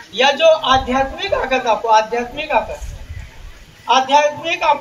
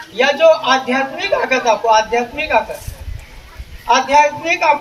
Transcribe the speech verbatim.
या जो आध्यात्मिक आगत आपको आध्यात्मिक आगत आध्यात्मिक